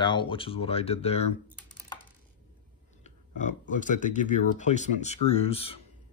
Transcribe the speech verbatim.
out, which is what I did there. Uh, looks like they give you replacement screws.